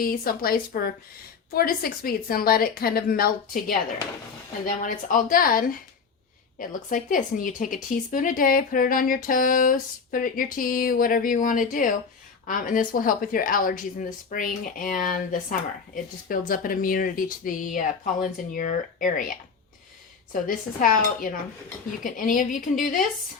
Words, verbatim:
be someplace for four to six weeks and let it kind of melt together. And then when it's all done, it looks like this. And you take a teaspoon a day, put it on your toast, put it in your tea, whatever you want to do. Um, and this will help with your allergies in the spring and the summer. It just builds up an immunity to the uh, pollens in your area. So this is how, you know, you can, any of you can do this.